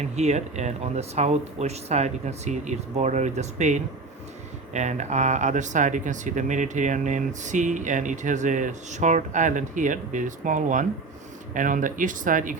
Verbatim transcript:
And here and on the southwest side you can see its border with the Spain, and uh, other side you can see the Mediterranean Sea, and it has a short island here, very small one. And on the east side you can